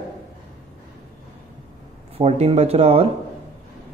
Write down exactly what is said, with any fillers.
fourteen बच रहा और